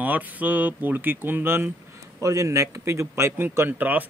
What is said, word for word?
knots, पोल की कुंदन और ये नेक पे जो पाइपिंग कंट्रास्ट